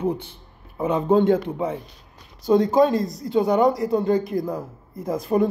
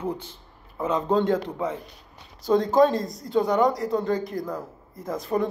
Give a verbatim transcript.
put. I would have gone there to buy. So the coin is, it was around eight hundred K now. It has fallen